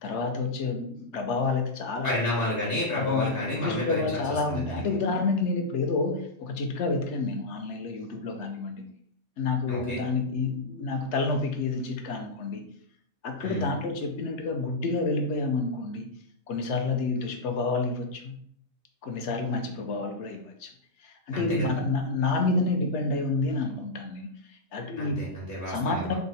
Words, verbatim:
తర్వాత వచ్చే ప్రభావాలైతే చాలా పరిణామాలు గాని, ప్రభావాలు ఆహ్, కానీ మనమే దుష్ప్రభావాలు చాలా భరించాల్సొస్తుంది ఉంటాయి. అంటే దీనికి. ఉదాహరణకి నేనిప్పుడేదో ఒక చిట్కా వెతికాను నేను ఆన్‌లైన్‌లో, యూట్యూబ్‌లో కానివ్వండి. నాకు ఓకే. దానికి నాకు తలనొప్పికి ఇది చిట్కా అనుకోండి. అక్కడ హ్మ్. దాంట్లో చెప్పినట్టుగా గుడ్డిగా వెళ్ళిపోయామనుకోండి, కొన్నిసార్లు అది దుష్ప్రభావాలు ఇవ్వచ్చు. కొన్నిసార్లు మంచి ప్రభావాలు కూడా ఇవ్వచ్చు. అంటే అంతే ఇది మన కదా! నా నా మీదనే డిపెండ్ అయ్యి ఉంది అని అనుకుంటాను నేను. అటు ఈ అంతే. అంతే. వాస్తవం ఇది సమాజం మాత్రం.